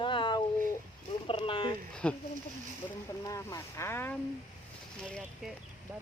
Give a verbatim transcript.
Tahu, belum pernah, belum pernah makan, ngeliat ke